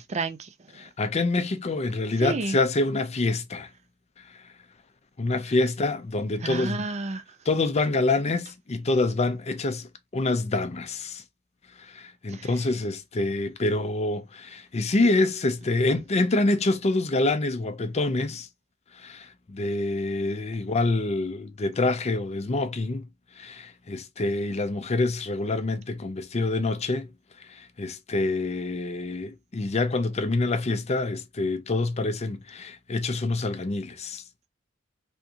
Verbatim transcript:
tranqui. Acá en México en realidad se Sí. hace una fiesta, una fiesta donde todos, Ah, todos van galanes y todas van hechas unas damas. Entonces, este, pero, y sí es, este, en- entran hechos todos galanes, guapetones, de igual de traje o de smoking, este, y las mujeres regularmente con vestido de noche. Este, y ya cuando termina la fiesta, este, todos parecen hechos unos albañiles.